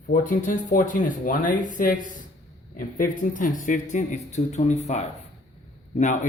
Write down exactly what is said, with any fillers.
fourteen times fourteen is one eighty-six, and fifteen times fifteen is two twenty-five. Now,